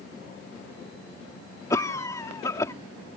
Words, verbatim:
(no speech)